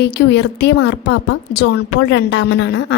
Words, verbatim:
ലേക്ക് ഉയർത്തിയ മാർപ്പാപ്പ John Paul രണ്ടാമനാണ്.